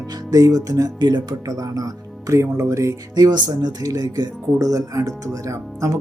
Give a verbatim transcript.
ദൈവത്തിന് വിലപ്പെട്ടതാണ്. പ്രിയമുള്ളവരെ, ദൈവസന്നിധിയിലേക്ക് കൂടുതൽ അടുത്തു വരാം. നമുക്ക്